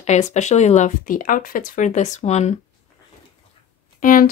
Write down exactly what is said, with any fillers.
I especially love the outfits for this one. And